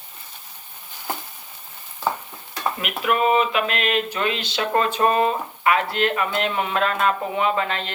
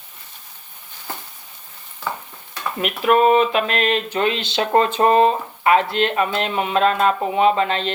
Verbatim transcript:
મિત્રો તમે જોઈ શકો છો, આજે અમે મમરાના પૌવા બનાવીએ